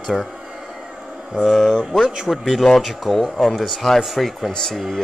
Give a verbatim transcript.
uh, which would be logical on this high frequency